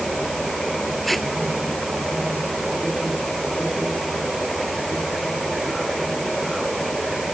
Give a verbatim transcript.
(no speech)